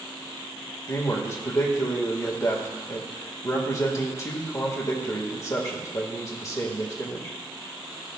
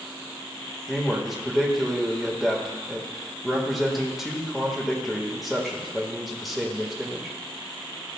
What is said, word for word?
Framework is particularly adept at representing two contradictory conceptions by means of the same mixed image.